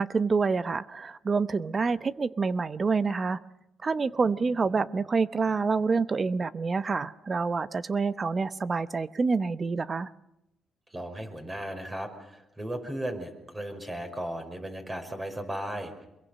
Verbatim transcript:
มากขึ้นด้วยอะค่ะรวมถึงได้เทคนิคใหม่ๆด้วยนะคะถ้ามีคนที่เขาแบบไม่ค่อยกล้าเล่าเรื่องตัวเองแบบนี้ค่ะเราอะจะช่วยให้เขาเนี่ยสบายใจขึ้นยังไงดีเหรอคะลองให้หัวหน้านะครับหรือว่าเพื่อนเนี่ยเริ่มแชร์ก่อนในบรรยากาศสบาย